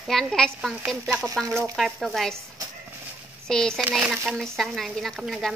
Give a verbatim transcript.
Yan guys, pang timpla ko pang low carb to guys. Kasi sanay na kami sana, hindi na kami nagamit